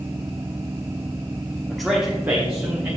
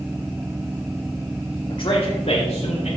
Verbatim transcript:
A tragic fate soon